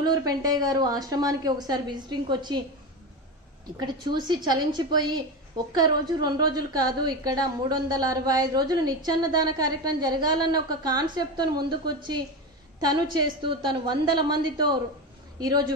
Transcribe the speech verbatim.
పోలూరు పెంటయ్య గారు ఆశ్రమానికి ఒకసారి విజిటింగ్కి వచ్చి ఇక్కడ చూసి చలించిపోయి ఒక్క రోజు రెండు రోజులు కాదు ఇక్కడ మూడు వందల అరవై ఐదు రోజులు నిత్యాన్నదాన కార్యక్రమం జరగాలన్న ఒక కాన్సెప్ట్తో ముందుకొచ్చి తను చేస్తూ తను వందల మందితో ఈరోజు